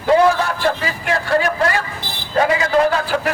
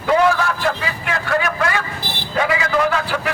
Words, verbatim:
दो हजार छब्बीस के करीब करीब यानी कि दो हजार छब्बीस